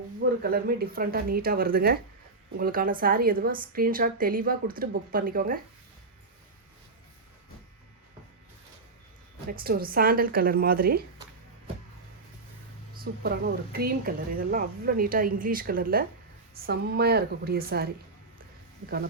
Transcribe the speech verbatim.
ஒவ்வொரு கலருமே டிஃப்ரெண்ட்டாக நீட்டாக வருதுங்க. உங்களுக்கான சாரீ எதுவோ ஸ்க்ரீன்ஷாட் தெளிவாக கொடுத்துட்டு புக் பண்ணிக்கோங்க. நெக்ஸ்ட் ஒரு சாண்டல் கலர் மாதிரி சூப்பரான ஒரு க்ரீம் கலர். இதெல்லாம் அவ்வளோ நீட்டாக இங்கிலீஷ் கலரில் செம்மையாக இருக்கக்கூடிய சாரீ. இதுக்கான